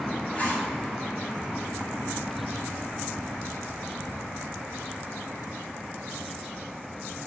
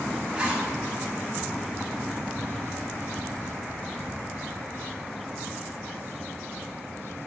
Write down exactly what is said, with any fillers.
(no speech)